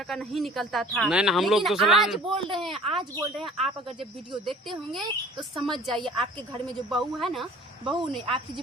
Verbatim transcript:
का नहीं निकलता था। नहीं ना, हम लोग तो आज बोल रहे हैं, आज बोल रहे हैं। आप अगर जब वीडियो देखते होंगे तो समझ जाइए, आपके घर में जो बहू है ना, बहू नहीं आपकी